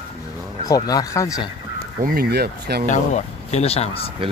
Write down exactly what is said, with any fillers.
Xo'p, narx qancha? o'n ming deyapti, kami bor. Kelishamiz.